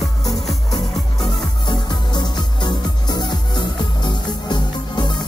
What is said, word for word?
(no speech)